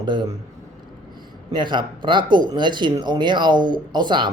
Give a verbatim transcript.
เดิมเนี่ยครับพระกุเนื้อชินองค์นี้เอาเอาสาม